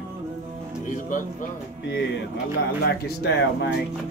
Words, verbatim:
He's about to find. Yeah, I like, I like his style, man.